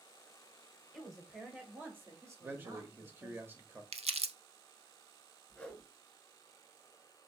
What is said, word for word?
It was apparent at once that this was Eventually, his curiosity caught.